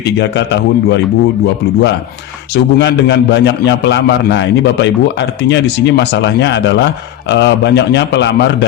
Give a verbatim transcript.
tiga K tahun dua ribu dua puluh dua. Sehubungan dengan banyaknya pelamar. Nah, ini Bapak Ibu, artinya di sini masalahnya adalah uh, banyaknya pelamar